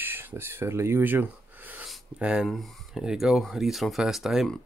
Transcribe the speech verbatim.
That's fairly usual. And here you go, read from first time.